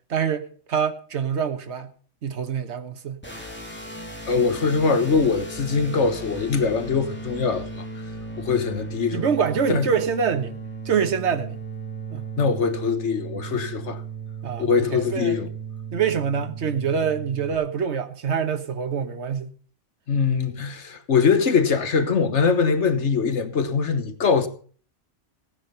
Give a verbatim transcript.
但是他只能赚五十万，你投资哪家公司？呃，我说实话，如果我的资金告诉我一百万对我很重要的话，我会选择第一种。你不用管，就是就是现在的你，就是现在的你。那我会投资第一种，我说实话，啊、我会投资第一种。你为什么呢？就是你觉得你觉得不重要，其他人的死活跟我没关系。嗯，我觉得这个假设跟我刚才问那个问题有一点不同，是你告诉